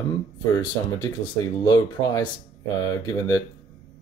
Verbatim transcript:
for some ridiculously low price, uh, given that